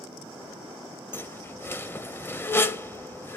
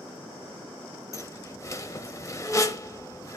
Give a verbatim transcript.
(no speech)